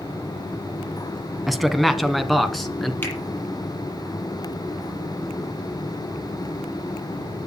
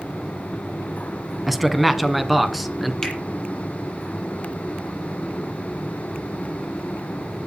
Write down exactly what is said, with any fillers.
I struck a match on my box, and